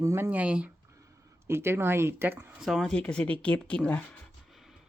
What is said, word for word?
มันใหญ่อีกจักหน่อยอีกจักสองอาทิตย์ก็สิได้เก็บกินละ